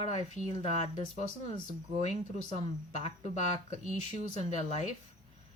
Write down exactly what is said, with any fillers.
I feel that this person is going through some back-to-back issues in their life.